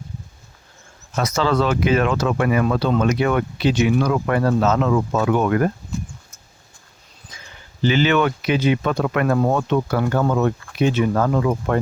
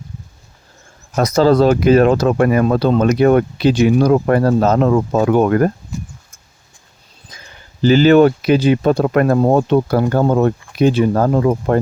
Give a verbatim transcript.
ಹಸ್ತರಾಜ K G ಅರವತ್ತು ರೂಪಾಯಿನ ಎಂಬತ್ತು, ಮಲ್ಲಿಗೆ ಹೂವು ಕೆ ಜಿ ಇನ್ನೂರು ರೂಪಾಯಿಂದ ನಾನ್ನೂರು ರೂಪಾಯಿವರೆಗೂ ಹೋಗಿದೆ. ಲಿಲ್ಲಿ ಹೂವು ಕೆ ಜಿ ಇಪ್ಪತ್ತು ರೂಪಾಯಿಂದ ಮೂವತ್ತು, ಕನಕಾಂಬರ ಹೂವು ಕೆ ಜಿ ನಾನ್ನೂರು ರೂಪಾಯಿ